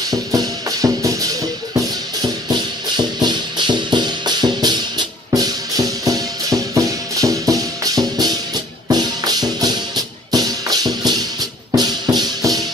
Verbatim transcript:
(no speech)